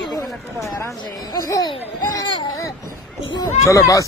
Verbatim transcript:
चलो बस।